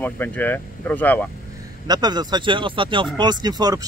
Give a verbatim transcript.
będzie drożała. Na pewno, słuchajcie, ostatnio w polskim forum